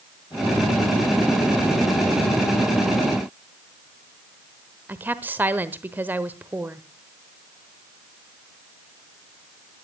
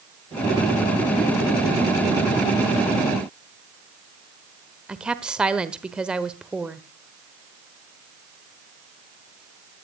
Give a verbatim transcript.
I kept silent because I was poor.